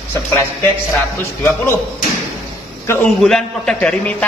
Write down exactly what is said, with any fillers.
Splash Back seratus dua puluh. Keunggulan produk dari Mita